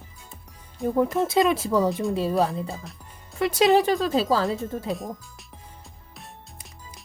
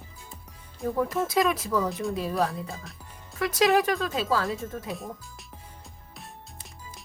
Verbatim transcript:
이걸 통째로 집어넣어주면 돼요. 이 안에다가 풀칠을 해줘도 되고 안 해줘도 되고.